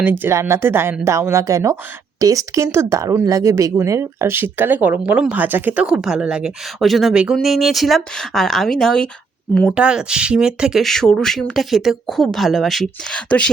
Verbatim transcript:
মানে রান্নাতে দাও না কেন, টেস্ট কিন্তু দারুণ লাগে বেগুনের। আর শীতকালে গরম গরম ভাজা খেতেও খুব ভালো লাগে। ওই জন্য বেগুন নিয়ে নিয়েছিলাম। আর আমি না ওই মোটা শিমের থেকে সরু শিমটা খেতে খুব ভালোবাসি, তো